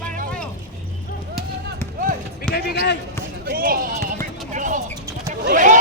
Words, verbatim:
Bigay, bigay!